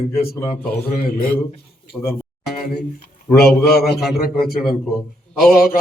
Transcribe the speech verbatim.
చేసుకున్నంత అవసరమే లేదు. ఇప్పుడు ఉదాహరణ కాంట్రాక్టర్ వచ్చాడు అనుకో,